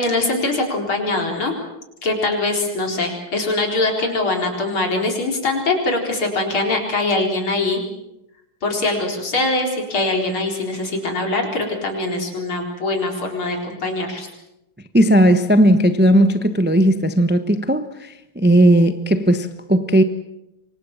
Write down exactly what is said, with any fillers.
en el sentirse acompañado, ¿no? Que tal vez, no sé, es una ayuda que no van a tomar en ese instante, pero que sepan que hay que hay alguien ahí por si algo sucede, si que hay alguien ahí si necesitan hablar, creo que también es una buena forma de acompañarlos. Y sabes también que ayuda mucho, que tú lo dijiste hace un ratico, eh, que pues, ok,